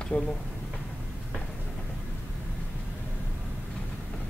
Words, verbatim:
चलो